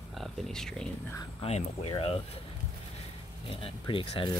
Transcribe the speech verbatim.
uh, Vinny strain I am aware of, and pretty excited